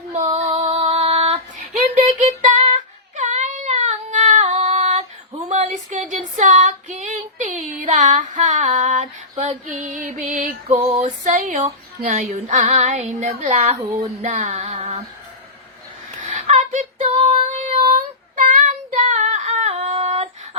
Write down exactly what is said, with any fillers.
mo. Hindi kita kailangan, umalis ka dyan sa aking tirahan. Pag-ibig ko sa'yo ngayon ay naglaho na. At ito ang iyong